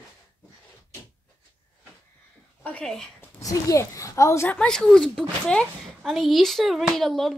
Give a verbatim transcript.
Okay, so yeah, I was at my school's book fair, and I used to read a lot